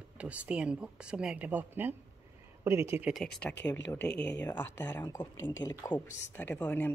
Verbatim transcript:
Och Stenbock som ägde vapnet. Och det vi tycker är extra kul då, det är ju att det här har en koppling till Kosta. Det var ju nämligen